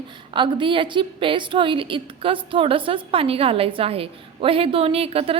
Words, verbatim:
अगदी याची पेस्ट होईल इतकंच थोडंसंच पाणी घालायचं आहे व हे दोन्ही एकत्र